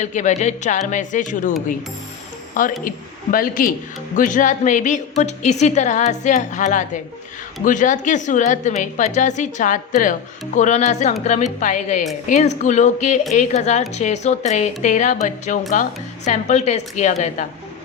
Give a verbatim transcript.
के बजाय चार मई से शुरू हो गई और बल्कि गुजरात में भी कुछ इसी तरह से हालात है। गुजरात के सूरत में पचासी छात्र कोरोना से संक्रमित पाए गए हैं। इन स्कूलों के एक हज़ार छः सौ तेरह बच्चों का सैंपल टेस्ट किया गया था।